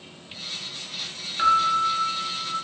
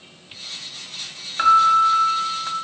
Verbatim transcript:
(no speech)